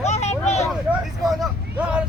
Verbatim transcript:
Go ahead, Ray. Let's go now.